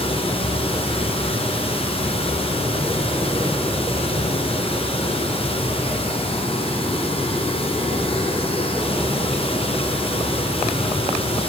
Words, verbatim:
(no speech)